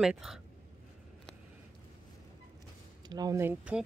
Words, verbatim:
mètres. Là, on a une pompe.